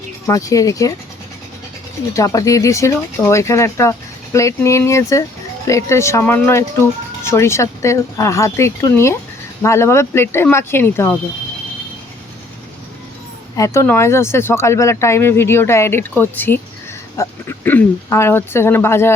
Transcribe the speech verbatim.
মাখিয়ে রেখে চাপা দিয়ে দিয়েছিল। তো এখানে একটা প্লেট নিয়ে নিয়েছে, প্লেটে সামান্য একটু সরিষার তেল আর হাতে একটু নিয়ে ভালোভাবে প্লেটটাই মাখিয়ে নিতে হবে। এত নয়েজ আসছে, সকালবেলা টাইমে ভিডিওটা এডিট করছি আর হচ্ছে এখানে বাজার